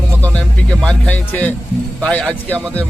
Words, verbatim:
মতন এমপিকে মার খাইছে, তাই আজকে আমাদের